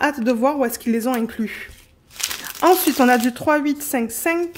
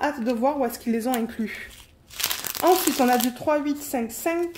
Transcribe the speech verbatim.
Hâte de voir où est-ce qu'ils les ont inclus. Ensuite, on a du trois, huit, cinq, cinq.